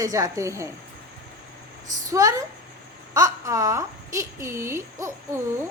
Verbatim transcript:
जाते हैं। स्वर अ आ इ ई उ ऊ